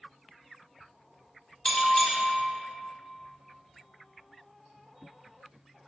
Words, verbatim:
(no speech)